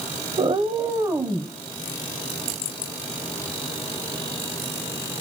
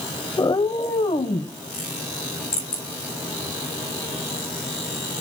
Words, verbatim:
Ooh.